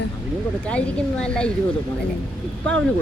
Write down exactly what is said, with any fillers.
അവനും കൊടുക്കാതിരിക്കുന്നതല്ല ഇരുപത് മുതൽ. ഇപ്പം അവന്